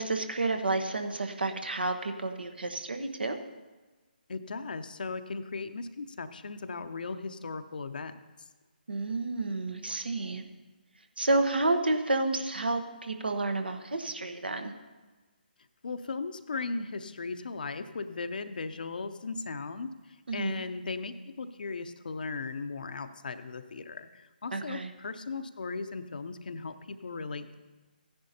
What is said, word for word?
this creative license affect how people view history too? It does, so it can create misconceptions about real historical events. Mm, I see. So, how do films help people learn about history then? Well, films bring history to life with vivid visuals and sound, Hmm. and they make people curious to learn more outside of the theater. Also, Okay. personal stories in films can help people relate